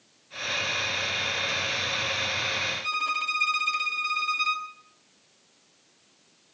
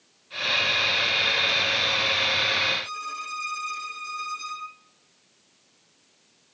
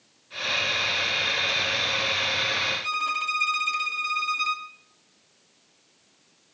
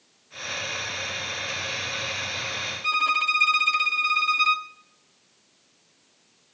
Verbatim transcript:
(no speech)